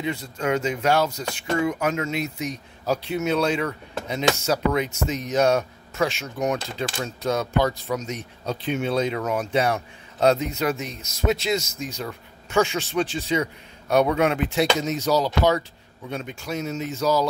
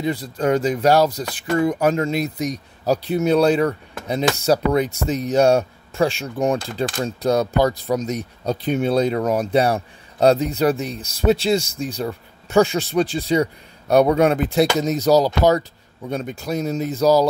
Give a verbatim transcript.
or the valves that screw underneath the accumulator, and this separates the uh, pressure going to different uh, parts from the accumulator on down. Uh, these are the switches. These are pressure switches here. Uh, we're going to be taking these all apart. We're going to be cleaning these all up.